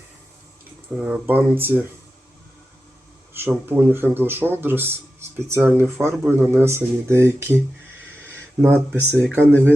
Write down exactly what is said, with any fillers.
банці шампуню Head and Shoulders спеціальною фарбою нанесені деякі надписи, яка не